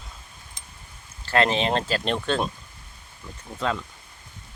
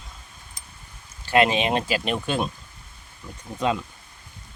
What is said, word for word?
แค่นี้เองมันเจ็ดนิ้วครึ่งไม่ถึงซ้ำ